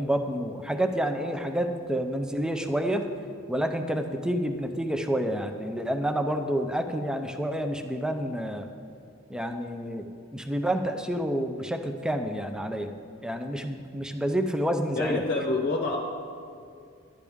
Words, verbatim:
بطن وحاجات يعني ايه حاجات منزليه شويه، ولكن كانت بتيجي بنتيجه شويه يعني، لان انا برضو الاكل يعني شويه مش بيبان آه، يعني مش بيبان تاثيره بشكل كامل يعني عليا، يعني مش مش بزيد في الوزن زي يعني انت الوضع